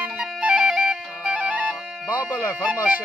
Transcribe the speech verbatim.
बाबल है फरमाश